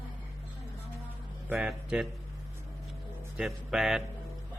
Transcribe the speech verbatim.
แปดเจ็ดเจ็ดแปด